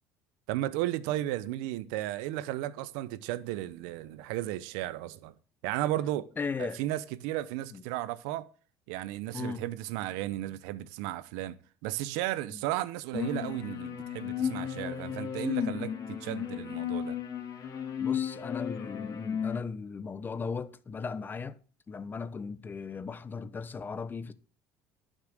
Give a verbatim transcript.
طب ما تقول لي طيب يا زميلي، انت ايه اللي خلاك اصلا تتشد لل- لحاجه زي الشعر اصلا؟ يعني انا برضو آه، في ايه. ناس كتيره في ناس كتيره اعرفها، يعني الناس اللي بتحب مم. تسمع اغاني، الناس بتحب تسمع افلام، بس الشعر الصراحه الناس قليله قوي اللي بتحب تسمع شعر، فاهم؟ فانت ايه اللي خلاك تتشد للموضوع ده؟ بص، انا ال- انا الموضوع دوت بدأ معايا لما انا كنت بحضر درس العربي في